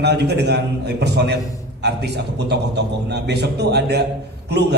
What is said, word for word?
Kenal juga dengan personel artis ataupun tokoh-tokoh. Nah besok tuh ada clue nggak?